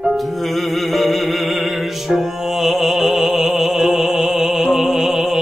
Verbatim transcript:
Déjà